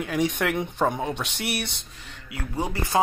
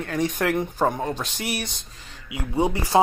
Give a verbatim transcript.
anything from overseas, you will be fine.